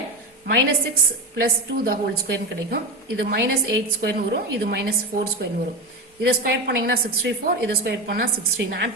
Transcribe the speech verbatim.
minus six plus two the whole square கிடைக்கும். இது minus eight square வரும், இது minus four square வரும். இதை ஸ்கொயர் பண்ணீங்கன்னா sixty-four, இதை ஸ்கொயர் பண்ணா sixteen.